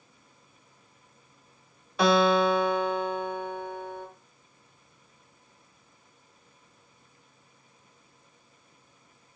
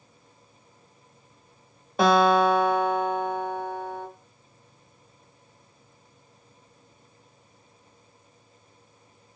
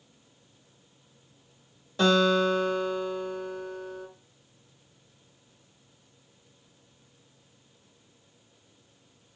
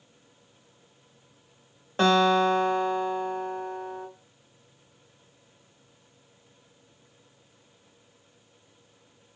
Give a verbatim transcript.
(no speech)